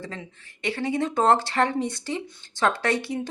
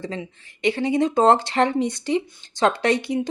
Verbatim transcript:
দেবেন। এখানে কিন্তু টক ঝাল মিষ্টি সবটাই কিন্তু